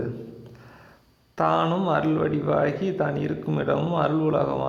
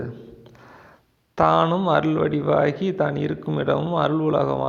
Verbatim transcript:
தானும் அருள் வடிவாகி தான் இருக்கும் இடமும் அருள் உலகமாக